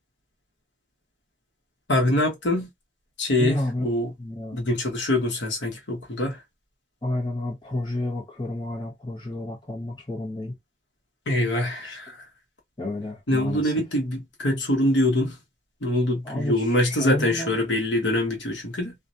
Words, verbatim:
Abi ne yaptın? İyi Şeyi abi. o Ya, bugün çalışıyordun sen sanki bir okulda. aynen abi projeye bakıyorum. Hala projeye odaklanmak zorundayım. Eyvah. Öyle Ne oldu ne maalesef. bitti birkaç sorun diyordun. Ne oldu? Abi Yoğunlaştı zaten şu şöyle ara belli dönem bitiyor çünkü de.